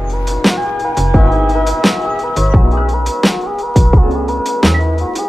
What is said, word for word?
(no speech)